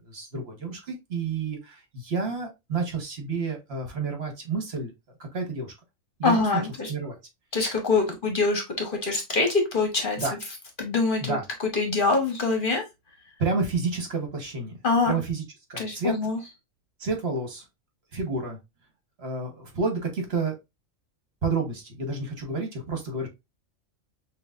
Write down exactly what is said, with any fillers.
с другой девушкой, и я начал себе, э, формировать мысль: какая это девушка. Я просто Ага, начал то есть формировать. то есть какую какую девушку ты хочешь встретить, получается, Да, ф придумать вот да. какой-то идеал в голове? Прямо физическое воплощение, А, прямо то физическое. есть Цвет ого. цвет волос, фигура, э, вплоть до каких-то подробностей. Я даже не хочу говорить их, просто говорю